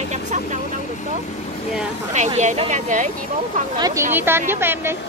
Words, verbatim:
Chăm sóc đâu đâu được tốt. Dạ. Cái này về nó ra rễ chỉ bốn phân. Chị ghi tên giúp em đi.